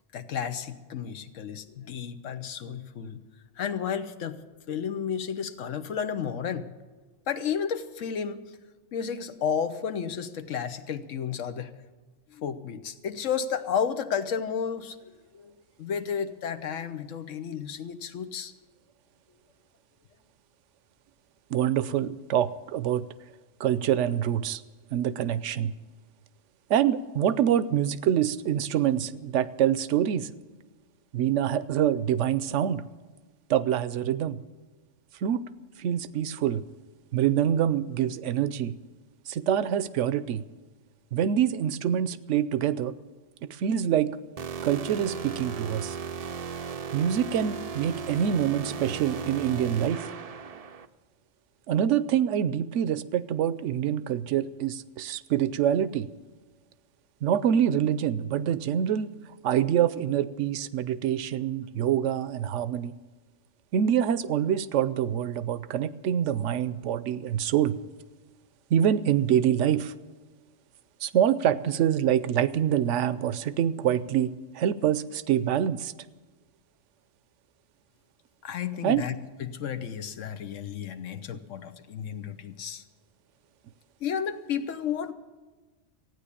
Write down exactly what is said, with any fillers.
The classic musical is deep and soulful, and while the film music is colorful and modern, but even the film music is often uses the classical tunes or the folk beats. It shows the how the culture moves with it that time without any losing its roots. Wonderful talk about culture and roots and the connection. And what about musical is- instruments that tell stories? Veena has a divine sound, tabla has a rhythm, flute feels peaceful, mridangam gives energy, sitar has purity. When these instruments play together, it feels like culture is speaking to us. Music can make any moment special in Indian life. Another thing I deeply respect about Indian culture is spirituality. Not only religion, but the general idea of inner peace, meditation, yoga, and harmony. India has always taught the world about connecting the mind, body, and soul, even in daily life. Small practices like lighting the lamp or sitting quietly help us stay balanced. I think And that spirituality is uh, really a natural part of the Indian routines. Even the people who are